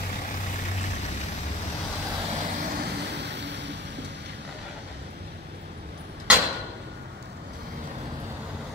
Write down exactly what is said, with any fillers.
(no speech)